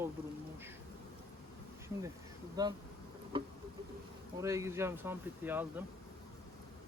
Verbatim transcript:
doldurulmuş. Şimdi şuradan oraya gireceğim sampeti aldım.